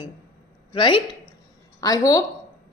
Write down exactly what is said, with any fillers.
right? I hope